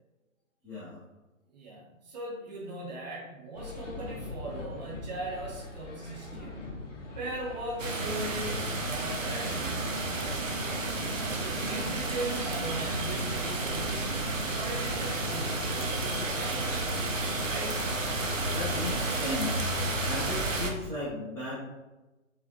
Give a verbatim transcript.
Yeah. Yeah, so you know that most companies follow agile or scrum system where work is divided into smaller batches. Individuals own responsibility, but it is a team effort, right? That makes sense. Habit feels like back